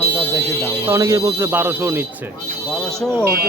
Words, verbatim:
অনেকে বলছে বারোশো নিচ্ছে, বারোশো